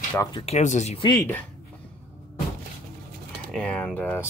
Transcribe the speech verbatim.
Doctor Kivs as you feed. And uh,